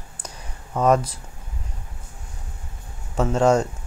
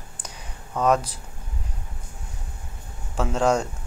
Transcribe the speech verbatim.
आज पंद्रह